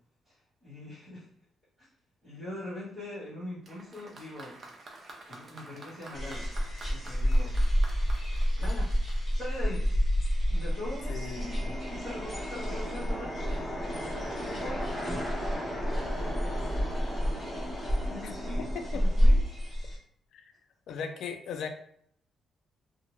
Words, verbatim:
Y, y yo de repente, en un impulso, digo, mi perrito se llama Lala. Y digo, Lala, sale de ahí. Y de todo, sí. Y salgo, salgo, salgo, salgo. O sea que, o sea,